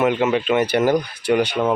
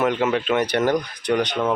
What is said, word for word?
Welcome back to my channel. চলে আসলাম